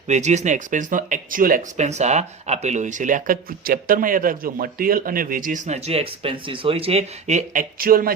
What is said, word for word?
Veggies ને એક્સપેન્સનો actual expense આ આપેલો હોય છે. એટલે આખા ચેપ્ટરમાં યાદ રાખજો, મટીરિયલ અને વેજીસના જે એક્સપેન્સીસ હોય છે એ એકચ્યુઅલમાં